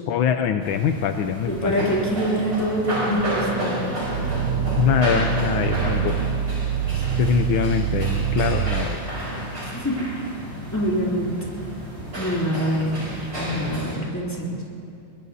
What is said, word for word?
Obviamente, es muy fácil, es muy ¿Y para fácil. qué quiere treinta pesos? Nada, nada, yo tampoco. Definitivamente, claro, nada. A mí me gusta. No, nada de- nada de- en serio.